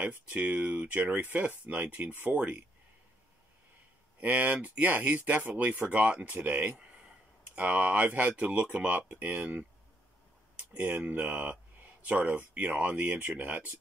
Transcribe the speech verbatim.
to January fifth, nineteen forty. And, yeah, he's definitely forgotten today. Uh, I've had to look him up in, in uh, sort of, you know, on the internet.